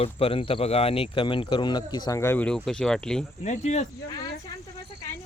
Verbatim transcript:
शेवटपर्यंत बघा आणि कमेंट करून नक्की सांगा व्हिडिओ कशी वाटली.